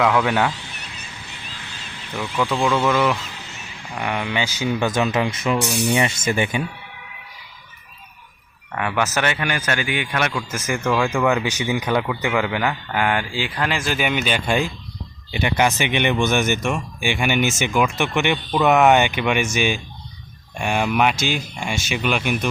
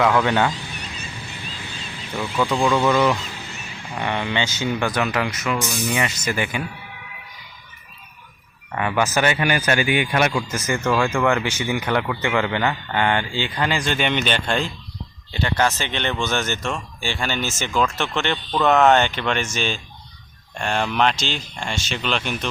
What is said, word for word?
হবে না। তো কত বড় বড় মেশিন বা যন্ত্রাংশ নিয়ে আসছে দেখেন। বাচ্চারা এখানে চারিদিকে খেলা করতেছে, তো হয়তো আর বেশি দিন খেলা করতে পারবে না। আর এখানে যদি আমি দেখাই, এটা কাছে গেলে বোঝা যেত, এখানে নিচে গর্ত করে পুরো একেবারে যে মাটি সেগুলো কিন্তু